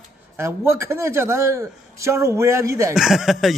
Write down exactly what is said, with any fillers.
哎，我肯定叫他享受 V I P 待遇。